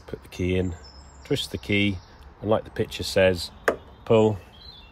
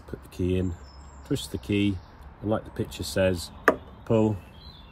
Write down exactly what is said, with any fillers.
Put the key in, twist the key, and like the picture says, pull,